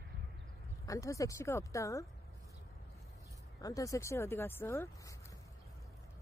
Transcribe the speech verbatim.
안터섹시가 없다. 안터섹시 어디 갔어?